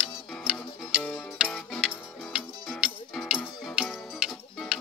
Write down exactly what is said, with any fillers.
(no speech)